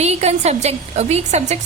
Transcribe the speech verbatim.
week and subject week subjects